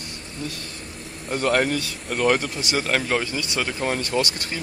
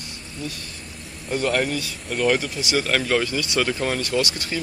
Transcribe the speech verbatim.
nicht, also eigentlich, also heute passiert einem glaube ich nichts, heute kann man nicht rausgetrieben